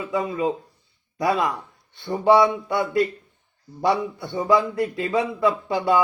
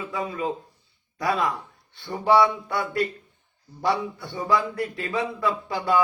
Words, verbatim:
ముహూర్తంలో తన సుబంతతి బంత సుబంతి తిబంత పదా